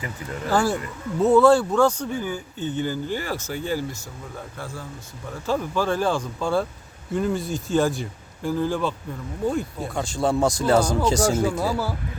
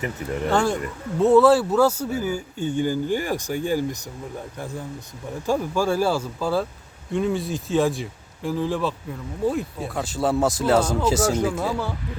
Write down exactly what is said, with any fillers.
Yani bu olay burası beni ilgilendiriyor, yoksa gelmişsin burada kazanmışsın para. Tabii para lazım. Para günümüz ihtiyacı. Ben öyle bakmıyorum ama o ihtiyaç. O karşılanması o, lazım o kesinlikle. Ama